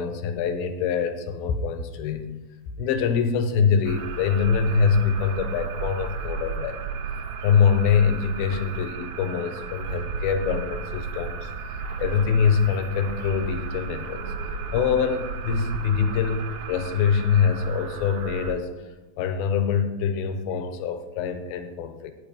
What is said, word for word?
and I need to add some more points to it. In the twenty-first century, the internet has become the backbone of modern life. From online education to e-commerce, from healthcare government systems, everything is connected through digital networks. However, this digital resolution has also made us vulnerable to new forms of crime and conflict.